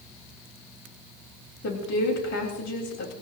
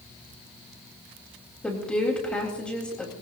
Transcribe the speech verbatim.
Subdued passages of